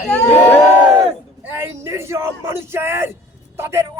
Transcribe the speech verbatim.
এই নিরীহ মানুষের তাদের